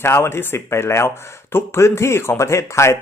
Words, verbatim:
เช้าวันที่สิบไปแล้วทุกพื้นที่ของประเทศไทย